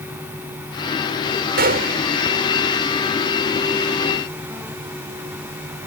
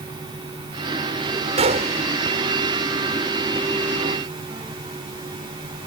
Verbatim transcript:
(no speech)